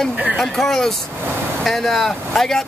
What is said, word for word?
I'm, I'm Carlos, and uh, I got